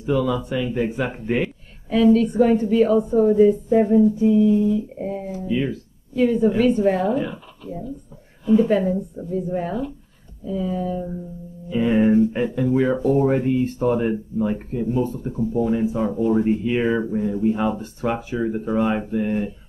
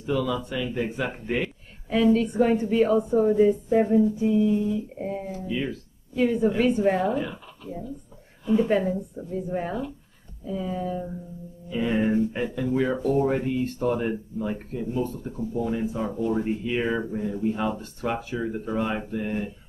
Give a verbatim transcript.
Still not saying the exact date. And it's going to be also the seventy uh, years years of yeah. Israel. Yeah. Yes, independence of Israel. Um, and, and and we are already started, like most of the components are already here. We have the structure that arrived uh,